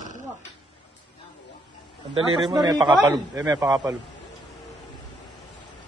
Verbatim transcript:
Ang daliri mo may pakapalog. Eh, may pakapalog.